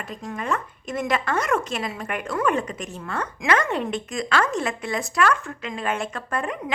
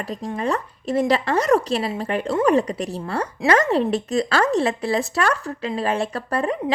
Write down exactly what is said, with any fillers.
இருக்கீங்களா? இதன் ஆரோக்கிய நன்மைகள் உங்களுக்கு தெரியுமா? நாங்கள் இன்றைக்கு ஆங்கிலத்தில் ஸ்டார் ஃப்ரூட் என்று அழைக்கப்படுற